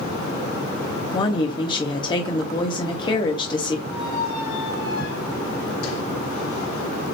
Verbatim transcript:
One evening she had taken the boys in a carriage to see